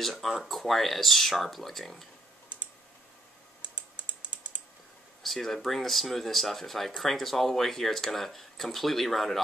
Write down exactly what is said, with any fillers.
aren't quite as sharp looking. See, as I bring the smoothness up, if I crank this all the way here, it's going to completely round it off.